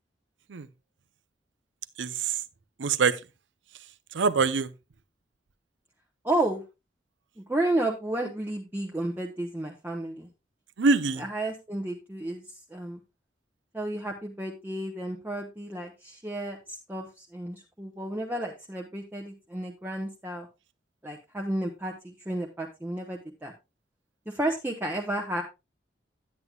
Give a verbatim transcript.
Hmm. It's most likely. So how about you? Oh, growing up, we weren't really big on birthdays in my family. The Really? highest thing they do is um tell you happy birthday, then probably like share stuffs in school. But we never like celebrated it in a grand style, like having a party, throwing a party. We never did that. The first cake I ever had.